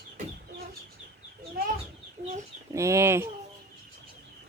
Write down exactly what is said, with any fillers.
นี่